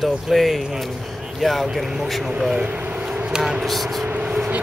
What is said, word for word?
They'll play, and yeah, I'll get emotional, but nah, I'm just